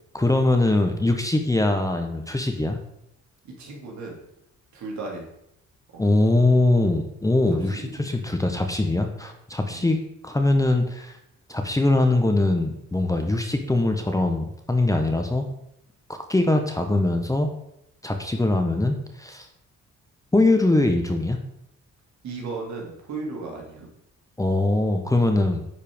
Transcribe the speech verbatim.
그러면은 육식이야? 아니면 초식이야? 이 친구는 둘 다 해. 어, 오, 오, 육식, 잡식이. 초식 둘 다 잡식이야? 잡식 하면은 잡식을 하는 거는 뭔가 육식 동물처럼 하는 게 아니라서 크기가 작으면서 잡식을 하면은 포유류의 일종이야? 이거는 포유류가 아니야. 어, 그러면은